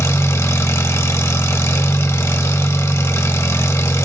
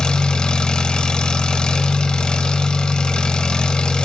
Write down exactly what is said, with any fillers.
(no speech)